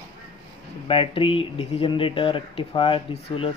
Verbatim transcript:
battery, DC generator, rectifier, रिसोलर